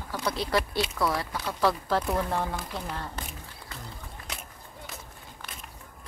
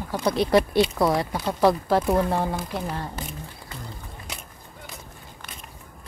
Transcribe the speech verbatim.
Nakapag-ikot-ikot, nakapagpatunaw ng kinain.